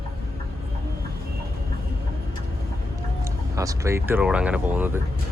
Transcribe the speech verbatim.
ആ straight road അങ്ങനെ പോകുന്നത്